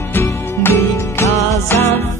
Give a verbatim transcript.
Because I'm